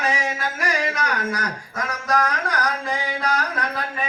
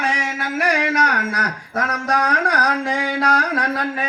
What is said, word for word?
நன்னே நான் தனம் தானே நான் நன்னே